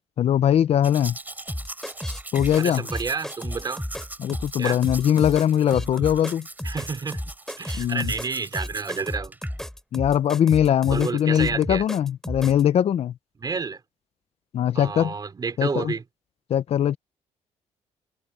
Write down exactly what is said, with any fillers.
Hello भाई, क्या हाल है? सो गया अरे क्या? सब बढ़िया, तुम बताओ। अरे तू तो बड़ा क्या? एनर्जी में लग रहा है, मुझे लगा सो गया होगा तू। अरे हम्म, नहीं नहीं, जाग रहा हूँ जाग रहा हूँ। यार अब अभी मेल आया बोल मुझे, बोल, तुझे कैसा मेल याद देखा किया? तूने? अरे मेल देखा तूने? मेल? हाँ, चेक कर। आ, देखता चेक हूँ कर। अभी। चेक कर ले।